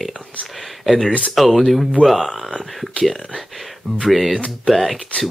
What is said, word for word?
And there's only one who can bring it back to